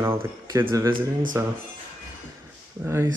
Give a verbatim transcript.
All the kids are visiting, so nice.